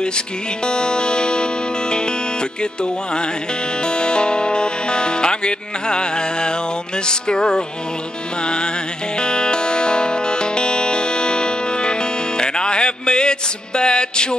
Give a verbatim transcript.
whiskey, forget the wine. I'm getting high on this girl of mine. And I have made some bad choices.